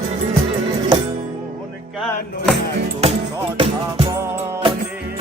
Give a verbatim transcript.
মন কেন এত কথা বলে